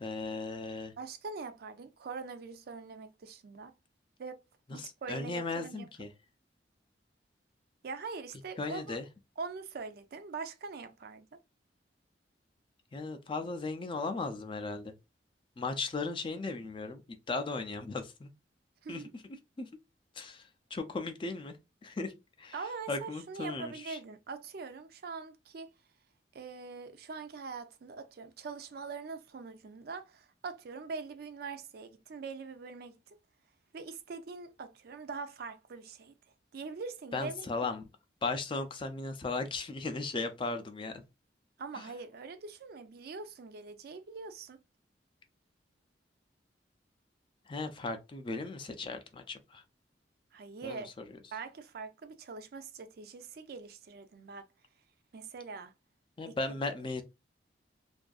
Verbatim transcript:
Ee, Başka ne yapardın koronavirüsü önlemek dışında? Ve Nasıl Bitcoin'e yatırım önleyemezdim yapıp. ki? Ya hayır işte Bitcoin'i onu de onu söyledin. Başka ne yapardın? yani fazla zengin olamazdım herhalde. Maçların şeyini de bilmiyorum. İddia da oynayamazdım. Çok komik değil mi? Ama mesela Aklımı şunu tutmuyormuş. yapabilirdin. Atıyorum şu anki e, şu anki hayatında atıyorum çalışmalarının sonucunda atıyorum belli bir üniversiteye gittin, belli bir bölüme gittin ve istediğin atıyorum daha farklı bir şeydi. Diyebilirsin ki Ben demek ki salam. Baştan okusam yine salak gibi yine şey yapardım yani. ama hayır öyle düşünme. Biliyorsun geleceği biliyorsun. He, farklı bir bölüm mü seçerdim acaba? Bunu mu Hayır. soruyorsun? Belki farklı bir çalışma stratejisi geliştirirdin. Bak mesela He, ben me- me-